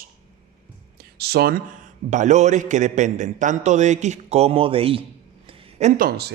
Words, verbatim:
Son valores que dependen tanto de X como de Y. Entonces,